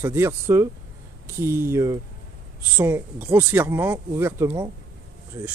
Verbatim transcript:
C'est-à-dire ceux qui euh, sont grossièrement, ouvertement